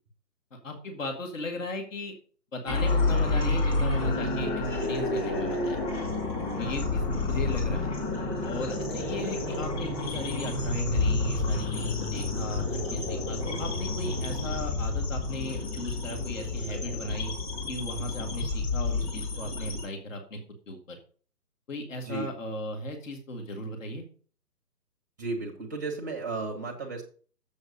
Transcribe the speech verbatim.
अ, आपकी बातों से लग रहा है कि बताने में उतना मज़ा नहीं है जितना वहाँ जाके एक्सपीरियंस करने में मज़ा है। तो ये चीज़ मुझे लग रहा है। और अच्छा ये है कि आपने इतनी सारी यात्राएँ करी, ये सारी चीज़ों को देखा, हर चीज़ देखा, तो आपने कोई ऐसा आदत आपने चूज़ करा, कोई ऐसी हैबिट बनाई कि वहाँ से आपने सीखा और उस चीज़ को आपने अप्लाई करा अपने खुद के ऊपर? कोई ऐसा जी। अ, है चीज़ तो ज़रूर बताइए? जी, बिल्कुल। तो जैसे मैं अ, माता वैस